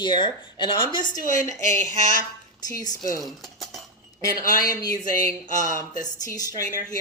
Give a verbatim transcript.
here, and I'm just doing a half teaspoon. And I am using um, this tea strainer here.